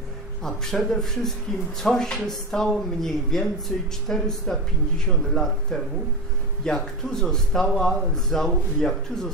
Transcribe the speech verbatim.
a przede wszystkim co się stało mniej więcej czterysta pięćdziesiąt lat temu, jak tu została, jak tu została